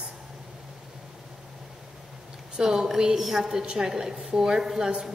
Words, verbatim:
So we have to check like four plus